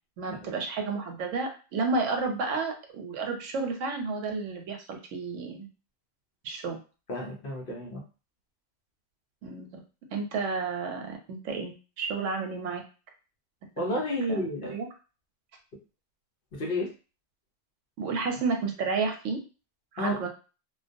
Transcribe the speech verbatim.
ما بتبقاش حاجة محددة، لمّا يقرّب بقى ويقرّب الشغل فعلًا هو ده اللي بيحصل فيه الشغل. فاهمِك، فاهمِك أيوه. إمم بالضبط. أنت أنت إيه؟ الشغل عامل إيه معاك؟ حاسس إنك والله مستريّح؟ بتقولي إيه؟ باقول حاسس إنك مستريّح فيه؟ آه. عاجبك؟